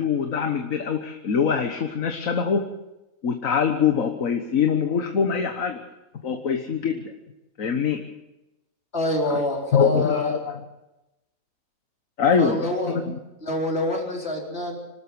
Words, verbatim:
ودعم كبير قوي، اللي هو هيشوف ناس شبهه واتعالجوا بقوا كويسين وما بقوش فيهم اي حاجه، بقوا كويسين جدا، فاهمني؟ ايوه ف ايوه لو لو لو احنا ساعدناه